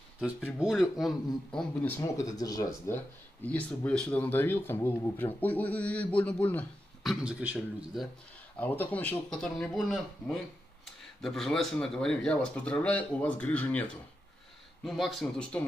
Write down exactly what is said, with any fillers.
То есть при боли он, он бы не смог это держать, да. И если бы я сюда надавил, там было бы прям ой-ой-ой, больно, больно, закричали люди, да. А вот такому человеку, которому не больно, мы доброжелательно говорим: я вас поздравляю, у вас грыжи нету. Ну, максимум, то что